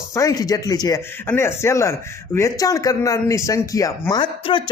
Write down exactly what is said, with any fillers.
સાઠ જેટલી છે અને સેલર વેચાણ કરનારની સંખ્યા માત્ર